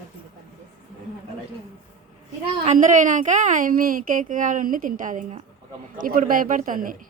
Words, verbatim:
అందరూ పోయినాక ఏమి కేక్ కాడ ఉండి తింటుంది ఇంకా ఇప్పుడు భయపడుతుంది.